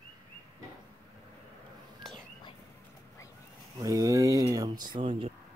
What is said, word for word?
Can't wait. Wait, wait, I'm still enjoying.